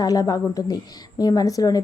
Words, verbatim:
చాలా బాగుంటుంది. మీ మనసులోని